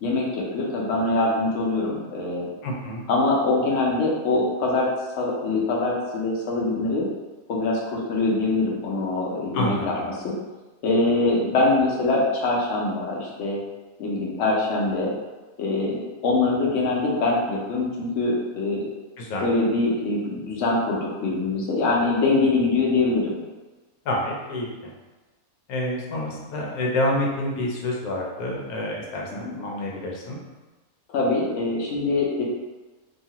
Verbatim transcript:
yemek yapıyor. Tabii ben ona yardımcı oluyorum. Eee, Hı hı. ama o genelde o pazartesi, salı, eee, pazartesi ve salı günleri o biraz kurtarıyor diyebilirim onun o yemek Anladım. yapması. Eee, ben de mesela çarşamba, işte, ne bileyim, perşembe, eee, onları da genelde ben yapıyorum. Çünkü, eee, Güzel. öyle bir, eee, düzen kurduk birbirimize. Yani dengeli gidiyor diyebilirim. Gayet keyifli. Eee, sonrasında, eee, devam ettiğin bir söz vardı. Eee, Hı istersen hı. tamamlayabilirsin. Tabii, eee, şimdi, eee